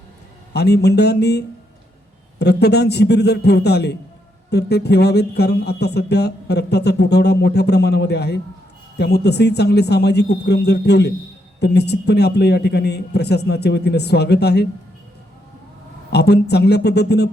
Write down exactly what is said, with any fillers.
आणि मंडळांनी रक्तदान शिबिर जर ठेवता आले तर ते ठेवावेत, कारण आता सध्या रक्ताचा तुटवडा मोठ्या प्रमाणामध्ये आहे. त्यामुळे तसेही चांगले सामाजिक उपक्रम जर ठेवले तर निश्चितपणे आपलं या ठिकाणी प्रशासनाच्या वतीने स्वागत आहे. आपण चांगल्या पद्धतीने